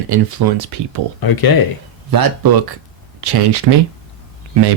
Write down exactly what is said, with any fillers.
Influence People. Okay. That book changed me. Maybe